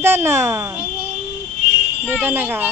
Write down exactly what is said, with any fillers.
Beda na. Beda na ka.